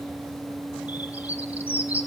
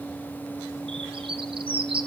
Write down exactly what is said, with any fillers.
(no speech)